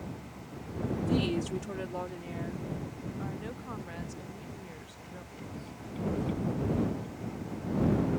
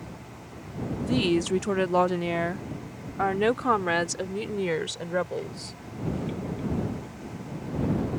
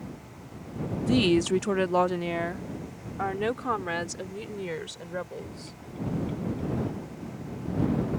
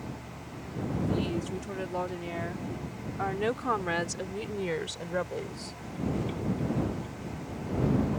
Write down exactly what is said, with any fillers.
"These," retorted Laudonnière, "are no comrades of mutineers and rebels."